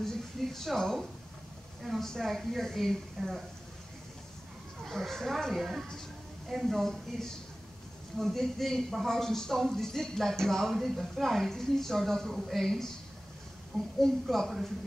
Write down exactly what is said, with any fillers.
Dus ik vlieg zo en dan sta ik hier in uh, Australië en dan is, want dit ding behoudt zijn stand, dus dit blijft blauw en dit blijft bruin. Het is niet zo dat we opeens om omklappen de